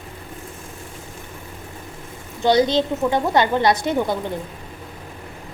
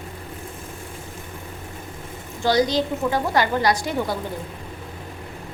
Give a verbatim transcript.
জল দিয়ে একটু ফোটাবো, তারপর লাস্টে ধোকাগুলো দেবো।